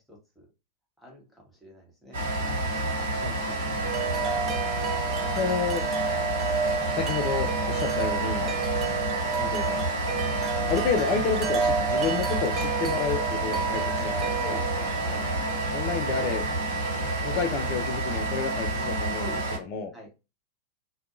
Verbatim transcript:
一つあるかもしれないですね。この先ほどおっしゃったように、なんていうか、ある程度相手のことを知自分のことを知ってもらうっていうことが大切じゃないですか。オンラインであれ、深い関係を築くにはこれが大切だと思うんですけども、はい。